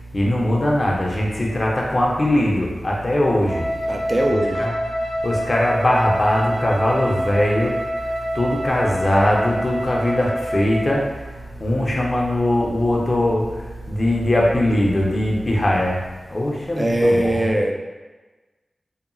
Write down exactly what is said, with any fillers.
E não muda nada, a gente se trata com apelido, até hoje. Até hoje, né? Os caras barbados, cavalo velho, tudo casado, tudo com a vida feita, um chamando o outro de, de apelido, de pirraia. Oxe, é...